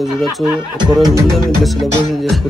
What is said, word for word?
చూడొచ్చు ఒక రోజు ముందే ఇంట్లో సెలబ్రేషన్ చేసుకుంటాం.